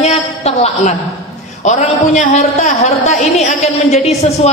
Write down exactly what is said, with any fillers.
terlaknat. Orang punya harta, harta ini akan menjadi sesuatu